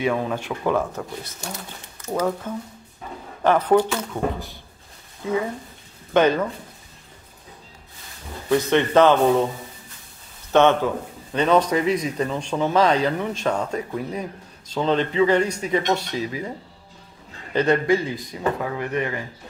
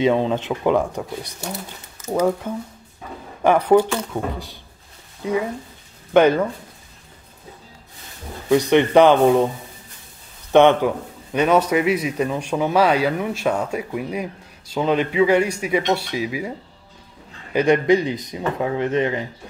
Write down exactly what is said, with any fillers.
Una cioccolata questa. Welcome. Ah, fortune cookies. Here. Bello. Questo è il tavolo. Stato. Le nostre visite non sono mai annunciate, quindi sono le più realistiche possibili. Ed è bellissimo far vedere